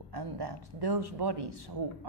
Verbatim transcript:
and that those bodies who